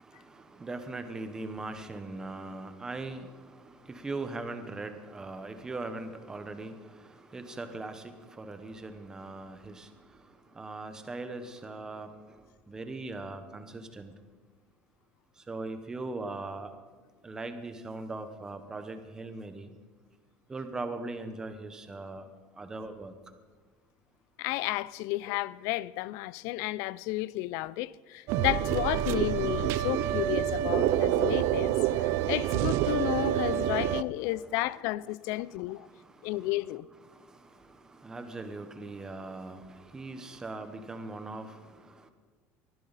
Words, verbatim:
Definitely, The Martian. Uh, I, if you haven't read, uh, if you haven't already, it's a classic for a reason. Uh, his uh, style is uh, very uh, consistent. So, if you uh, like the sound of uh, Project Hail Mary, you'll probably enjoy his uh, other work. I actually have read The Martian and absolutely loved it. That's what made me so curious about his latest. It's good to know his writing is that consistently engaging. Absolutely, uh, he's uh, become one of